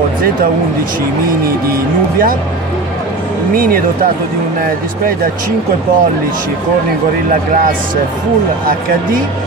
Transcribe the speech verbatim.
Z undici Mini di Nubia. Il Mini è dotato di un display da cinque pollici Corning Gorilla Glass Full H D.